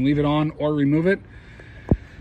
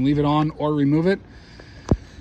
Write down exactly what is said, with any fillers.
Leave it on or remove it.